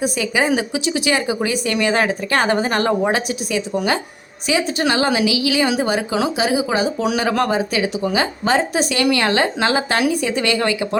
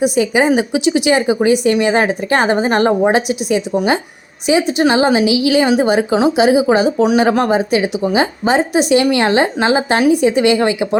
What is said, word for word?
சேர்க்குறேன். இந்த குச்சி குச்சியாக இருக்கக்கூடிய சேமியா தான் எடுத்திருக்கேன். அதை வந்து நல்லா உடச்சிட்டு சேர்த்துக்கோங்க. சேர்த்துட்டு நல்லா அந்த நெய்யிலே வந்து வறுக்கணும், கருகக்கூடாது, பொன்னிறமாக வறுத்து எடுத்துக்கோங்க. வறுத்த சேமியாவில் நல்லா தண்ணி சேர்த்து வேக வைக்க போகிறோம்.